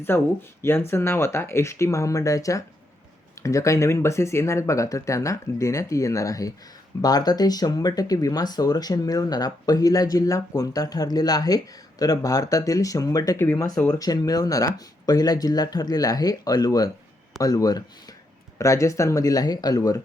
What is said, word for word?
जिजाऊ यांचं नाव आता S T महामंडळाच्या ज्या काही नवीन बसेस येणार आहेत बघा तर त्यांना देण्यात येणार आहे. भारतातील शंभर टक्के विमा संरक्षण मिळवणारा पहिला जिल्हा कोणता ठरलेला आहे? तर भारतातील शंभर टक्के विमा संरक्षण मिळवणारा पहिला जिल्हा ठरलेला आहे अलवर. अलवर राजस्थानमधील आहे अलवर.